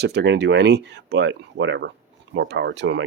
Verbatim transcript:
if they're going to do any, but whatever. More power to them, I